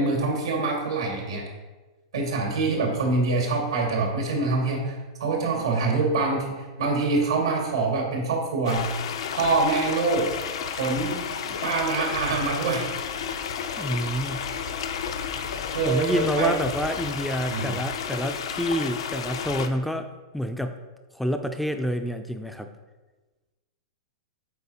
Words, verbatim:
เมืองท่องเที่ยวมากเท่าไหร่อย่างเงี้ยเป็นสถานที่ที่แบบคนอินเดียชอบไปแต่แบบไม่ใช่เมืองท่องเที่ยวเขาก็จะมาขอถ่ายรูปบางบางทีเขามาขอแบบเป็นครอบครัวพ่อแม่ลูกผมป้าน้าอามาด้วยผมได้ยินมาว่าแบบว่าอินเดียแต่ละแต่ละที่แต่ละโซนมันก็เหมือนกับคนละประเทศเลยเนี่ยจริงไหมครับ